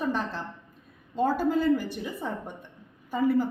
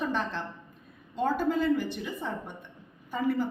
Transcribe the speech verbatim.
ഉണ്ടാക്കാം. വാട്ടർമെലൺ വെച്ചൊരു സർബത്ത്, തണ്ണിമത്തൻ